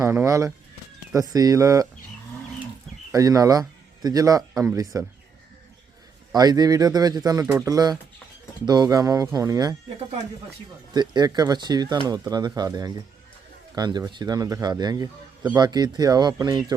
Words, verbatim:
ਖਾਨਵਾਲ, ਤਹਿਸੀਲ ਅਜਨਾਲਾ ਤੇ ਜ਼ਿਲ੍ਹਾ ਅੰਮ੍ਰਿਤਸਰ। ਅੱਜ ਦੀ ਵੀਡੀਓ ਦੇ ਵਿੱਚ ਤੁਹਾਨੂੰ ਟੋਟਲ ਦੋ ਗਾਵਾਂ ਵਿਖਾਉਣੀਆਂ, ਇੱਕ ਕੰਜ ਵੱਛੀ ਤੇ ਇੱਕ ਵੱਛੀ ਵੀ ਤੁਹਾਨੂੰ ਉਸ ਤਰ੍ਹਾਂ ਦਿਖਾ ਦੇਵਾਂਗੇ। ਕੰਜ ਵੱਛੀ ਤੁਹਾਨੂੰ ਦਿਖਾ ਦੇਵਾਂਗੇ ਤੇ ਬਾਕੀ ਇੱਥੇ ਆਓ ਆਪਣੀ